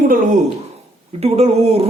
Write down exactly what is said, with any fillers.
விட்டல் ஊ விட்டு விட்டல் ஊ